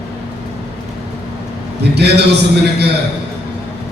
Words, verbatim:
പിറ്റേ ദിവസം നിനക്ക്